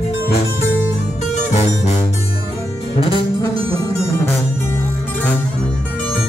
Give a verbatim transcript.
(no speech)